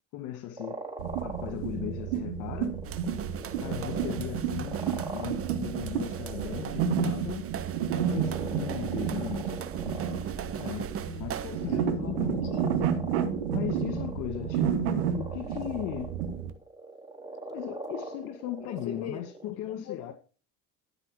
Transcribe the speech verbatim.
começa a ser após alguns meses já se repara, mas você vê assim, mas diz uma coisa, tipo, o que que... Mas, isso sempre foi um problema, mas por que você acha?